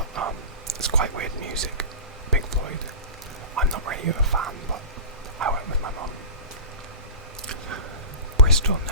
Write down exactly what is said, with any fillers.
Um, it's quite weird music, Pink Floyd. I'm not really a fan, but I went with my mum. Bristol